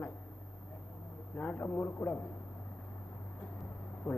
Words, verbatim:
దాంట్లో మూడు కూడా